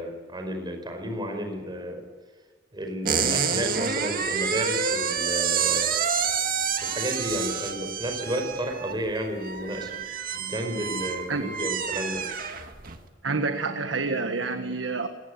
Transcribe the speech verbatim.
عن التعليم وعن الأخلاق مثلا في المدارس والحاجات دي يعني، كان في نفس الوقت طرح قضية يعني للمناقشة جنب التكنولوجيا والكلام ده. عندك حق الحقيقة يعني